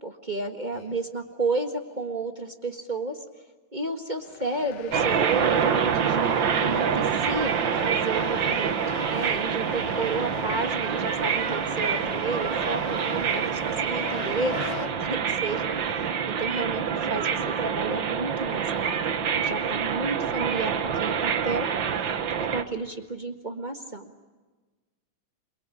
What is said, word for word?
porque é é a mesma coisa com outras pessoas, e o seu cérebro, o seu olho, ele já vicia em fazer o movimento, né, ele já decorou a página, ele já sabe em que que você entra nele, foca num, acho que você vai entender que que seja. Então realmente faz você trabalhar muito mais rápido, porque já está muito familiar com aquele papel e com aquele tipo de informação.